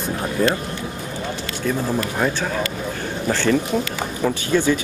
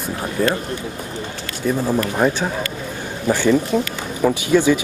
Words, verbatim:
hat. Ja? Jetzt gehen wir nochmal weiter nach hinten und hier seht ihr